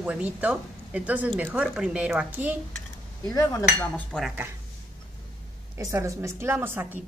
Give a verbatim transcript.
huevito, entonces mejor primero aquí y luego nos vamos por acá. Eso los mezclamos aquí.